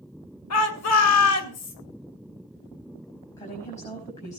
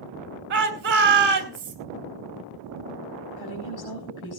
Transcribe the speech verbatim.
Advance! Cutting himself a piece